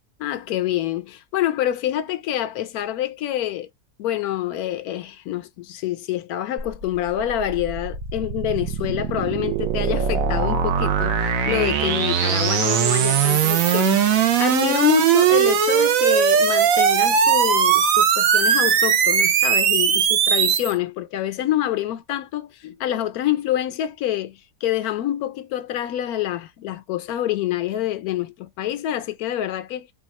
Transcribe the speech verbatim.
Ah, qué bien. Bueno, pero fíjate que a pesar de que, bueno, eh, eh, no- si, si estabas acostumbrado a la variedad en Venezuela, probablemente te haya afectado un poquito lo de que en Nicaragua no, no haya tantas opciones. Admiro mucho el hecho de que mantengan su- sus cuestiones autóctonas, ¿sabes? Y, y sus tradiciones, porque a veces nos abrimos tanto a las otras influencias que, que dejamos un poquito atrás las, las, las cosas originarias de de nuestros países. Así que de verdad que